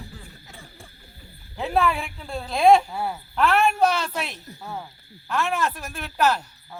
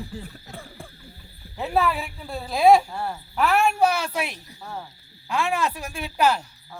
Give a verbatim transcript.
பெண்ணாக இருக்கின்றீர்களே, ஆண் வாசை ஆண் ஆசை வந்து விட்டால்